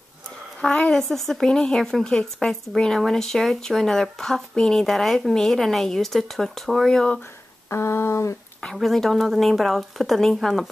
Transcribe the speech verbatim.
Hi, this is Sabrina here from Cakes by Sabrina. I want to share with you another puff beanie that I've made, and I used a tutorial. Um, I really don't know the name, but I'll put the link on the